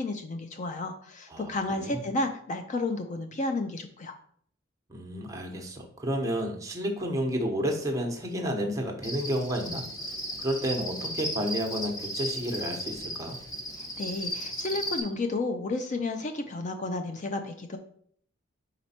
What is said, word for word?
해 주는 게 좋아요. 또 아 강한 그래? 세제나 날카로운 도구는 피하는 게 좋고요. 음 알겠어. 그러면 실리콘 용기도 오래 쓰면 색이나 냄새가 배는 경우가 있나? 그럴 때는 어떻게 관리하거나 교체 시기를 알 수 있을까? 네, 실리콘 용기도 오래 쓰면 색이 변하거나 냄새가 배기도